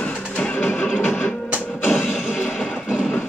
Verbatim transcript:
(no speech)